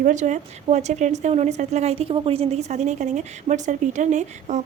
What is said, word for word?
Weaver जो है वो अच्छे फ्रेंड्स थे, उन्होंने शर्त लगाई थी कि वो पूरी ज़िंदगी शादी नहीं करेंगे, बट सर पीटर ने